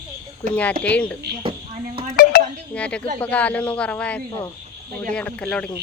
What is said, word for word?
കുഞ്ഞാറ്റയുണ്ട്. കുഞ്ഞാറ്റക്ക് ഇപ്പോൾ കാലൊന്നും കുറവായപ്പോൾ ഓടി നടക്കൽ തുടങ്ങി.